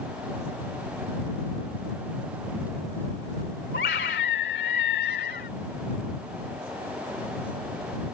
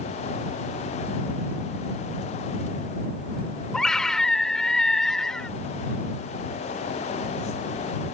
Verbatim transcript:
(no speech)